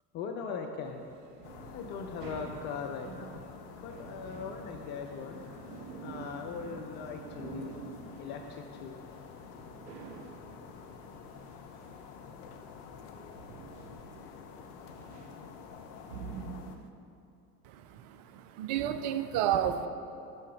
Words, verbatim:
Whenever I can. I don't have a car right now, but uh, when I get one, uh, I would like to electric too. Do you think uh,